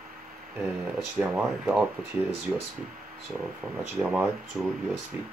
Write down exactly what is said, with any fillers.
uh, H D M I. The output here is U S B. So from H D M I to U S B.